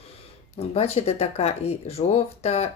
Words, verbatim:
Бачите, така і жовта,